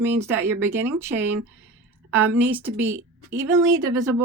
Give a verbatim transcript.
means that your beginning chain um, needs to be evenly divisible